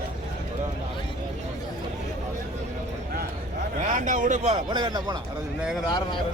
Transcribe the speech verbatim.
வேண்டாம் விடுப்பா கூட என்ன போனா